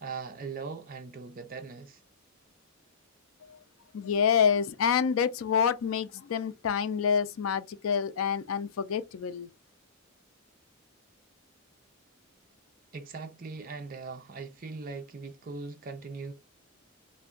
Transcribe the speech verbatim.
uh, love and togetherness. Yes, and that's what makes them timeless, magical, and unforgettable. Exactly, and uh, I feel like we could continue